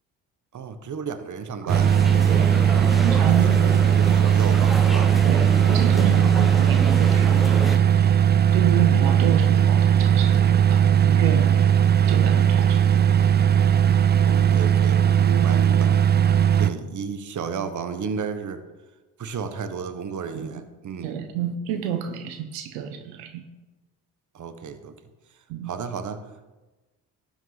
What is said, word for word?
哦，只有两个人上班，那没有办法。然后呢？对于我们要多重复讲述这个的话，一个人就会很痛苦。OK OK，明白明白。对，一小药房应该是不需要太多的工作人员。嗯对，嗯，最多可能也是几个人而已。，OK OK，好的好的，